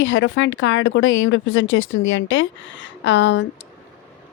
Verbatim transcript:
హెరోఫాంట్ card కూడా ఏం represent చేస్తుంది అంటే